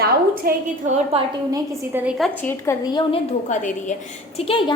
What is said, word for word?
Doubt है कि third party उन्हें किसी तरह का चीट कर रही है, उन्हें धोखा दे रही है। ठीक है।